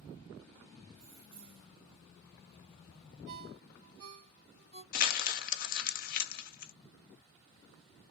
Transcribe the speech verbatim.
(no speech)